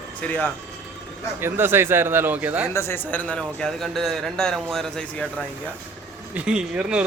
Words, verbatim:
சரியா? எந்த சைஸாக இருந்தாலும் ஓகே தான். எந்த சைஸாக இருந்தாலும் ஓகே. அது கண்டு ரெண்டாயிரம் மூவாயிரம் சைஸ் கேட்டுறாங்க. இருநூறு